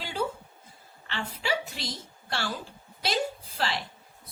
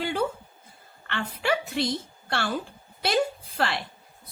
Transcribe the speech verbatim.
will do? After three, count till five.